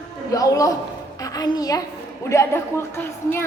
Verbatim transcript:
Ya Allah, Aa nih ya, udah ada kulkasnya.